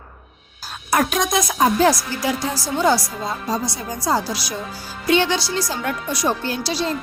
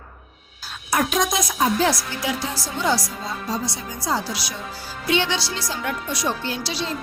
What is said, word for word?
अठरा तास अभ्यास विद्यार्थ्यांसमोर असावा, बाबासाहेबांचा आदर्श. प्रियदर्शनी सम्राट अशोक यांच्या जयंती